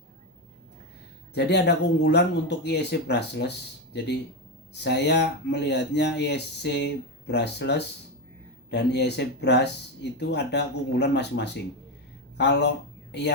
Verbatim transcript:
Jadi ada keunggulan untuk I E C brushless. Jadi saya melihatnya I E C brushless dan I E C brush itu ada keunggulan masing-masing. Kalau